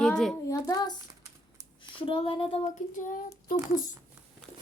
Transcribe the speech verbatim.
yedi. Ya da şuralara da bakınca dokuz.